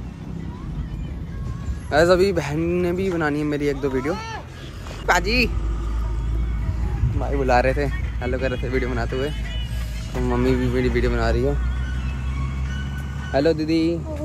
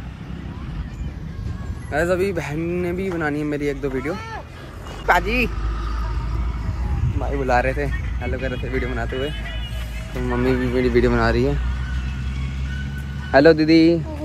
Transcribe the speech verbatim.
ऐसा अभी बहन ने भी बनानी है मेरी एक दो वीडियो। पाजी भाई बुला रहे थे, हेलो कर रहे थे वीडियो बनाते हुए, तो मम्मी भी मेरी वीडियो बना रही है। हेलो दीदी।